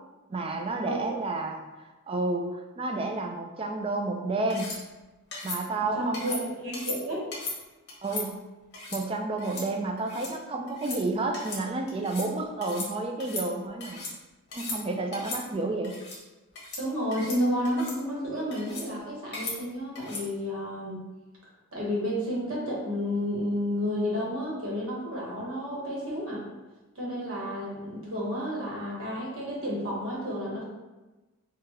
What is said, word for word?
mà nó để là ừ nó để là một trăm đô một đêm, mà tao không ừ một trăm đô một đêm mà tao thấy nó không có cái gì hết, là nó chỉ là bốn bức tường thôi với cái giường thôi này. Không hiểu tại sao nó mắc dữ vậy. Đúng rồi, Singapore nó mắc mắc dữ lắm. Mình nghĩ là khách sạn như thế nhá, tại vì uh, tại vì bên Sing rất chật người thì đông á, kiểu như nó cũng lão nó bé xíu mà, cho nên là thường á là cái cái cái tiền phòng á thường là nó